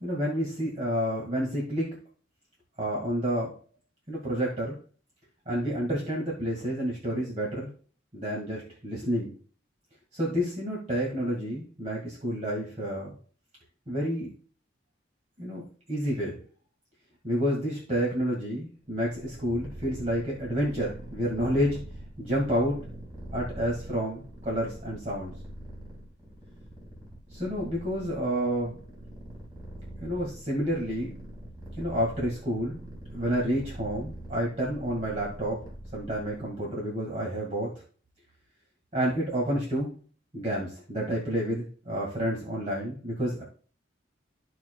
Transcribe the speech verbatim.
You know, when we see uh, when she click uh, on the you know projector, and we understand the places and stories better than just listening. So this you know technology make school life uh, very you know easy way, because this technology makes school feels like an adventure where knowledge jump out at us from colors and sounds. So no, because uh, you know similarly, you know after school, when I reach home, I turn on my laptop, sometime my computer, because I have both, and it opens to games that I play with uh, friends online, because